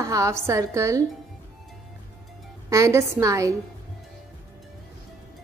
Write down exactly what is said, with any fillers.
a half circle and a smile.